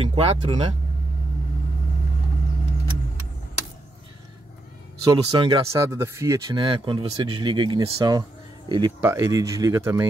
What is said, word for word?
em quatro, né? Solução engraçada da Fiat, né? Quando você desliga a ignição, ele, ele desliga também